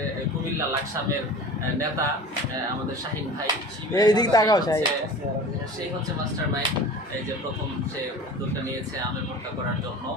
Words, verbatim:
কুমিল্লা লাকসামের নেতা আমাদের শাহিন ভাই, সেই হচ্ছে মাস্টার মাইন্ড এই যে প্রথম সে উদ্যোগটা নিয়েছে আমের ভর্তা করার জন্য।